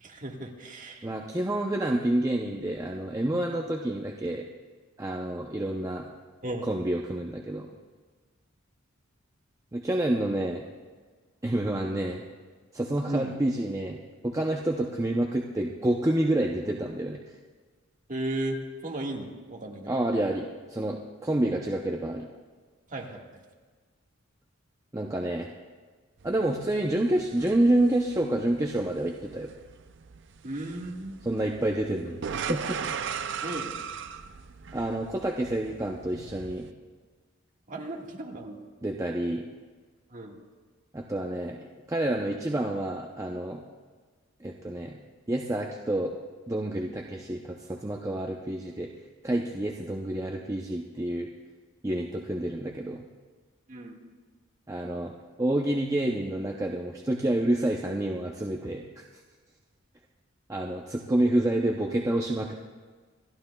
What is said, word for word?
まあ、基本普段ピン芸人で、あの、エムワン の時にだけ、あの、いろんなコンビを組むんだけど、去年のね、エムワン ね、さすまか アールピージー ね、他の人と組みまくってご組ぐらい出てたんだよね。へえー、そんなんいいの？わかんないけど。ああ、ありあり。その、コンビが違ければあり。はいはい。なんかね、あ、でも普通に準決、準々決勝か準決勝までは行ってたよ。うーん。そんないっぱい出てるのに。うん。あの、小竹正義感と一緒にあれなんか来たんだ。出たり、うん。あとはね、彼らの一番は、あの、えっとね、イエス・アキとどんぐりたけし、薩摩川 アールピージー で、怪奇イエス・どんぐり アールピージー っていうユニット組んでるんだけど、うん。あの、大喜利芸人の中でもひときわうるさいさんにんを集めて、あの、ツッコミ不在でボケ倒しまく